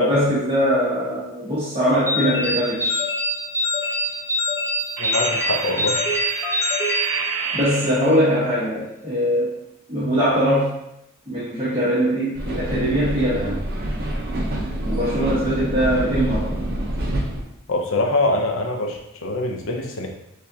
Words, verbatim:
فاسكيز ده بص عمل فينا كريتافيتش. انا معاك الحق والله. بس هقول لك على حاجه، آه، وده اعتراف من فرقه ريال مدريد، الاكاديميه فيها الهم، وبرشلونه اثبتت ده مئتين مره. هو بصراحه انا انا برشلونه بالنسبه لي السنه